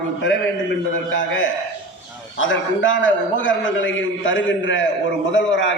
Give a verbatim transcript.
பெற வேண்டும் என்பதற்காக அதற்குண்டான உபகரணங்களையும் தருகின்ற ஒரு முதல்வராக